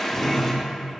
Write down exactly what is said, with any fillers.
(no speech)